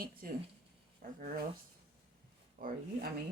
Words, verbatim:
to our girls, or you, I mean,